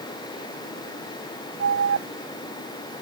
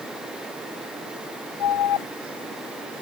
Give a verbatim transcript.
(no speech)